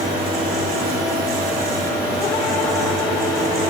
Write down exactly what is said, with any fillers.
(no speech)